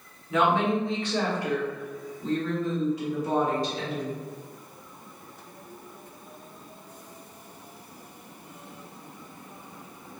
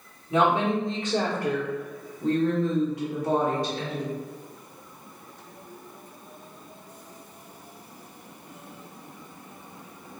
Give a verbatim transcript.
Not many weeks after, we removed the body to enter.